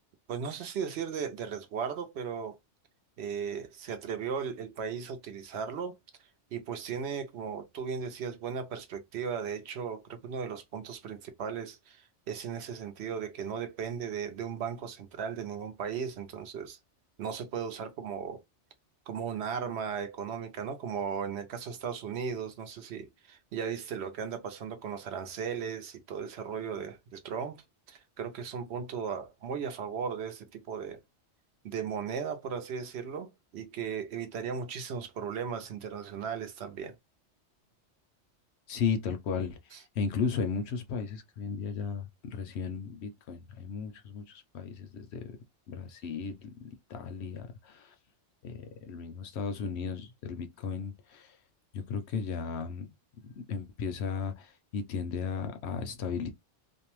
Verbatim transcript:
pues no sé si decir de, de resguardo, pero eh, se atrevió el, el país a utilizarlo y pues tiene, como tú bien decías, buena perspectiva. De hecho, creo que uno de los puntos principales es en ese sentido de que no depende de, de un banco central de ningún país, entonces no se puede usar como, como un arma económica, ¿no? Como en el caso de Estados Unidos, no sé si ya viste lo que anda pasando con los aranceles y todo ese rollo de, de Trump. Creo que es un punto a- muy a favor de este tipo de, de moneda, por así decirlo, y que evitaría muchísimos problemas internacionales también. Sí, tal cual. E incluso hay muchos países que hoy en día ya reciben Bitcoin. Hay muchos, muchos países, desde Brasil, Italia, eh, el mismo Estados Unidos. El Bitcoin, yo creo que ya mm, empieza y tiende a, a estabilizarse